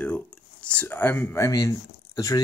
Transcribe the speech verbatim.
I'm, I mean, it's really